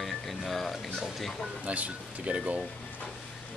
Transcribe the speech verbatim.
in uh, in O T. Nice to get a goal.